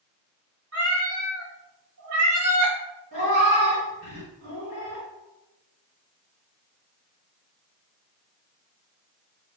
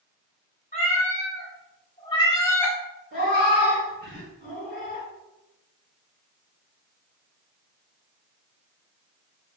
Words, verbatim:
(no speech)